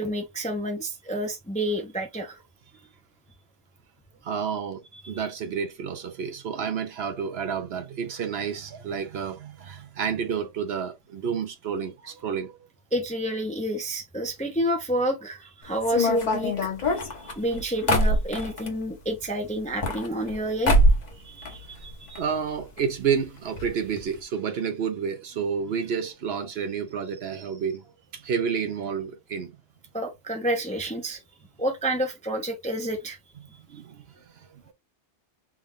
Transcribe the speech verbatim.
to make someone's uh, day better. Oh, that's a great philosophy. So I might have to adopt that. It's a nice like a antidote to the doom scrolling scrolling. It really is. Uh, speaking of work, how was your Smart week outdoors. been shaping up? Anything exciting happening on your end? Uh, it's been uh, pretty busy, so but in a good way. So we just launched a new project I have been heavily involved in. Oh, congratulations. What kind of project is it?